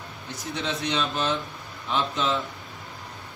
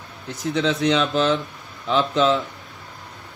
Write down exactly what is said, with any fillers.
इसी तरह से यहाँ पर आपका